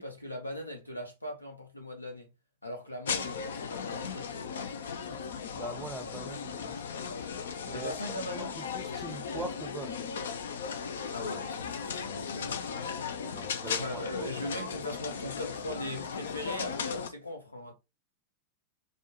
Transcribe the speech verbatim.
Parce que la banane, elle te lâche pas, peu importe le mois de l'année. Alors que la mangue... Bah moi, la banane... Mais la fin, il y en a qui pousse une poire que bonne. Ah ouais. Je veux bien que tu fasses mon top trois des préférés. C'est quoi, on fera un...